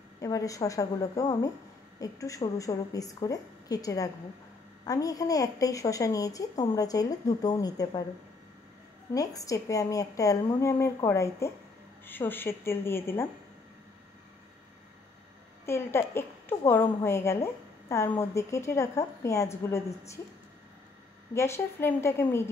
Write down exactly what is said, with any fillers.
এবারে শশাগুলোকেও আমি একটু সরু সরু পিস করে কেটে রাখবো। আমি এখানে একটাই শশা নিয়েছি, তোমরা চাইলে দুটোও নিতে পারো। নেক্সট স্টেপে আমি একটা অ্যালুমিনিয়ামের কড়াইতে সর্ষের তেল দিয়ে দিলাম। তেলটা একটু গরম হয়ে গেলে তার মধ্যে কেটে রাখা পেঁয়াজগুলো দিচ্ছি। গ্যাসের ফ্লেমটাকে মিডিয়াম